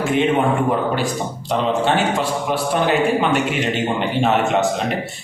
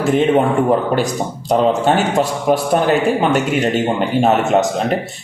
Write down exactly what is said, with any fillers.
Grade one two వరకు కూడా ఇస్తాం తర్వాత. కానీ ఇది ఫస్ట్ ప్రస్తుతానికి అయితే మన దగ్గర రెడీగా ఉన్నాయి ఈ నాలుగు క్లాసులు. అంటే